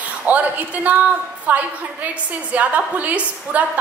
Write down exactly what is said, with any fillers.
और इतना पाँच सौ से ज़्यादा पुलिस पूरा